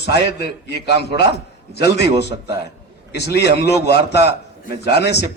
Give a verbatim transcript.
शायद ये काम थोड़ा जल्दी हो सकता है, इसलिए हम लोग वार्ता में जाने से